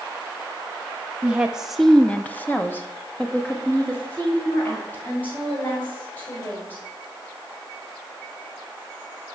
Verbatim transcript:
We had seen and felt, but we could neither think nor act until last too late.